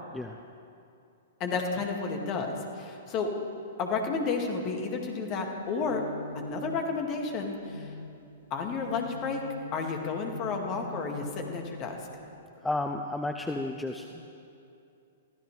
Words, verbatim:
Yeah. And that's kind of what it does. So a recommendation would be either to do that, or another recommendation, on your lunch break, are you going for a walk or are you sitting at your desk? Um, I'm actually just